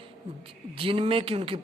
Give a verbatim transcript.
जिनमें कि उनकी